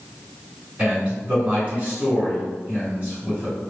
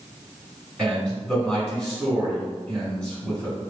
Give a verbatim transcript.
and the mighty story ends with a